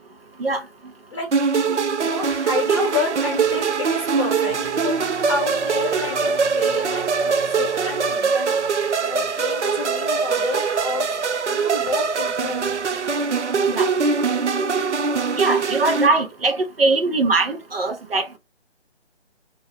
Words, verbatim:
Yeah, like you don't hide your work until it is perfect. Out there, like a fail and fixing and learning and being as a new model of you know, more improvement in life. Yeah, you are right. Like a failing reminds us that